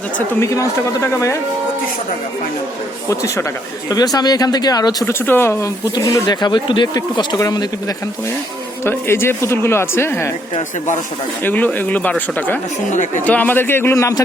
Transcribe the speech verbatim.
আচ্ছা, তো মিকি মাউসটা কত টাকা ভাইয়া? পঁচিশশো টাকা ফাইনাল। পঁচিশশো টাকা। তো ভিউয়ার্স, আমি এখান থেকে আরো ছোট ছোট পুতুলগুলো দেখাবো, একটু দিয়ে একটু একটু কষ্ট করে আমাদের একটু দেখান তো ভাইয়া। তো এই যে পুতুলগুলো আছে, হ্যাঁ, একটা আছে বারোশো টাকা, এগুলো এগুলো বারোশো টাকা। সুন্দর একটা। তো আমাদেরকে এগুলোর নাম